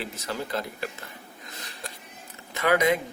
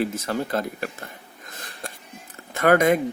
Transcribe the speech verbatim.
एक दिशा में कार्य करता है। थर्ड है